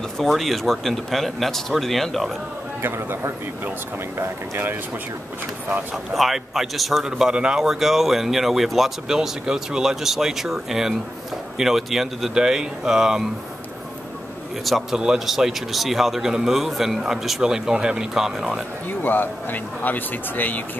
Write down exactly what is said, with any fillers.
The authority has worked independent, and that's sort of the end of it. Governor, the heartbeat bill's coming back again. I just what's your what's your thoughts on that? I I just heard it about an hour ago, and you know we have lots of bills that go through a legislature, and you know at the end of the day, um, it's up to the legislature to see how they're going to move, and I just really don't have any comment on it. You, uh, I mean, obviously today you came.